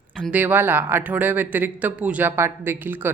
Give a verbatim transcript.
देवाला आठवड्या व्यतिरिक्त पूजापाठ देखील कर